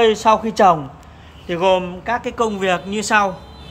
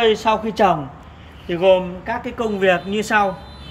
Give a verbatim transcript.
Sau khi trồng thì gồm các cái công việc như sau.